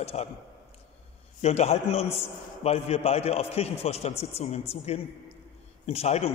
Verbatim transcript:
Tagen. Wir unterhalten uns, weil wir beide auf Kirchenvorstandssitzungen zugehen, Entscheidungen